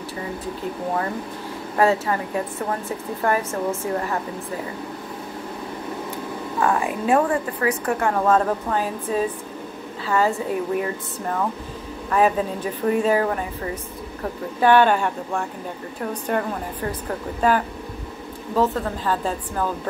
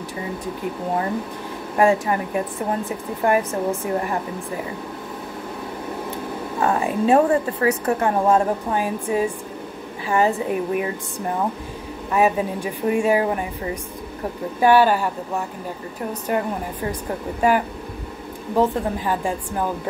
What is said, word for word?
Turn to keep warm by the time it gets to one sixty-five, so we'll see what happens there. I know that the first cook on a lot of appliances has a weird smell. I have the Ninja Foodi there when I first cooked with that. I have the Black and Decker toaster oven when I first cooked with that. Both of them had that smell of